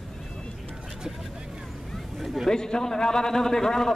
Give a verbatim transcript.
Ladies and gentlemen, how about another big round of applause?